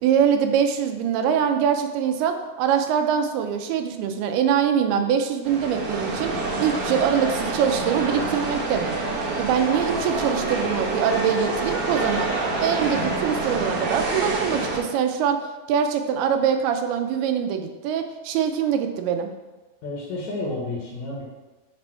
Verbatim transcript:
E, öyle de beş yüz bin lira, yani gerçekten insan araçlardan soğuyor. Şey düşünüyorsun, yani enayi miyim ben, beş yüz bin demek benim için üç yıl aralıksız çalıştığımı biriktirmek demek. E ben niye üç yıl çalıştırdığımı bir arabaya getireyim o zaman? Elimdeki tüm sorunlara kadar kullanırım açıkçası. Yani şu an gerçekten arabaya karşı olan güvenim de gitti, şevkim de gitti benim. Ya işte şey olduğu için ya